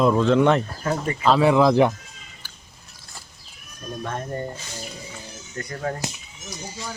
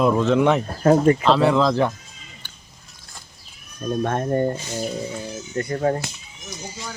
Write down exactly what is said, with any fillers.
রোজার নাই আমের রাজা ভাইরে দেশের বাড়ি